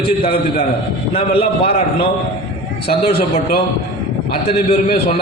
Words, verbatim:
வச்சு தகர்த்துட்டாங்க. நாம் எல்லாம் பாராட்டினோம், சந்தோஷப்பட்டோம். அத்தனை பேருமே சொன்ன